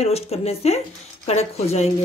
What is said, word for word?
Roast करने से कड़क हो जाएंगे।